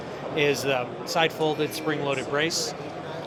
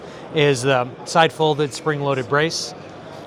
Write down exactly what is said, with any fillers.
is the side folded spring-loaded brace.